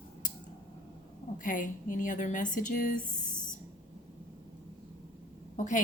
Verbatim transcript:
Okay, any other messages? Okay.